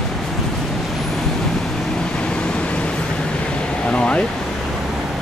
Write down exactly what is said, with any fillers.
Ano aí?